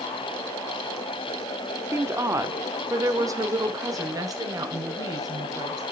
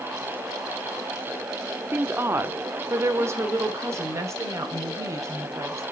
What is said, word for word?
Seemed odd, for there was her little cousin nesting out in the weeds in the grass.